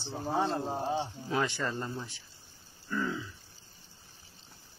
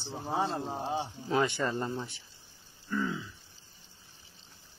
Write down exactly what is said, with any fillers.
सुभान अल्लाह, माशाअल्लाह माशाअल्लाह।